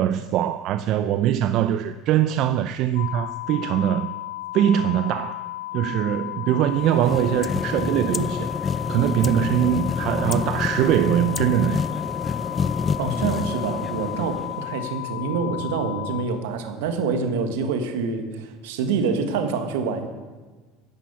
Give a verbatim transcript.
很爽，而且我没想到就是真枪的声音它非常的非常的大，就是比如说你应该玩过一些射击类的游戏，可能比那个声音还还要大十倍左右，真正的声音。哦，这样是吧？我倒不太清楚，因为我知道我们这边有靶场，但是我一直没有机会去实地的去探访去玩。